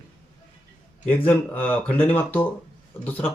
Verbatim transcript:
एक जण खंडणी मागतो, दुसरा